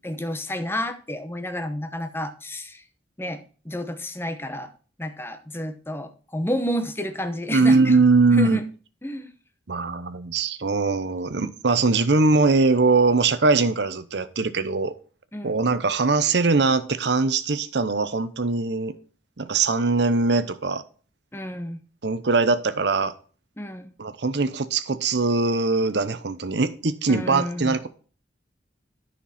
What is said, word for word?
勉強したいなって思いながらもなかなかね、上達しないから、なんかずっとこう悶々してる感じ。うーなんか ん。まあ、そう。まあ、その自分も英語も社会人からずっとやってるけど、うん。こうなんか話せるなって感じてきたのは本当になんかさんねんめとか、うん。そんくらいだったから、うん。なんか本当にコツコツだね、本当に。一気うにバーってなるん。こ